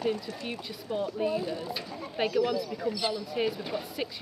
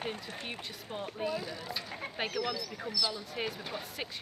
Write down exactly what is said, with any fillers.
into future sport leaders. They go on to become volunteers. We've got six